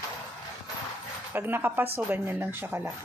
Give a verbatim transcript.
Pag nakapaso, ganyan lang siya kalaki.